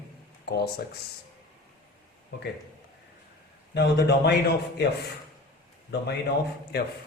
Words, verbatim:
cos x. Okay. Now the domain of f, domain of f